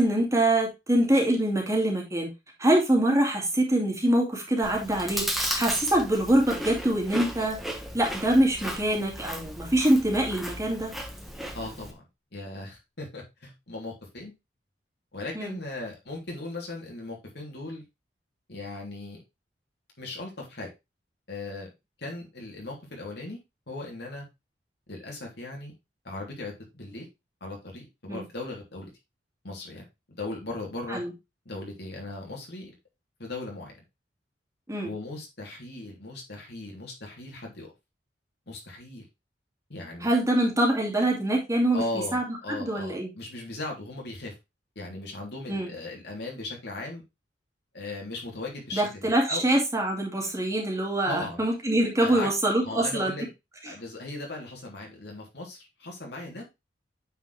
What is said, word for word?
إن أنت تنتقل من مكان لمكان، هل في مرّة حسّيت إن في موقف كده عدّى عليك حسّسك بالغُربة بجد وإن أنت لأ، ده مش مكانك أو ما فيش انتماء للمكان ده؟ آه طبعًا، ياه! هُم موقفين، إمم. ولكن آه، ممكن نقول مثلًا إن الموقفين دول يعني مش ألطف حاجة. آآ كان ال الموقف الأولاني هو إن أنا للأسف يعني عربيتي عطلت بالليل على طريق في بر إمم. في دولة غير دولتي، مصر يعني، دول برّه برّه حلو. دولتي، أنا مصري في دولة معيّنة، إمم. ومستحيل، مستحيل، مستحيل حد يقف، مستحيل، يعني هل ده من طبع البلد هناك يعني هو مش آه، بيساعدوا حد آه، والّا آه، إيه؟ مش مش بيساعدوا، هُم بيخافوا، يعني مش عندهم ال إمم. آآ الأمان بشكل عام، آآ مش متواجد ده بالشكل ده، اختلاف أو شاسع عن المصريين اللي هو طبعًا، ممكن ده يركبوا بالعكس، يوصّلوك ما هو أنا أصلًا. هاقول لِك، بالض هي ده بقى اللي حصل معايا، لمّا في مصر حصل معايا ده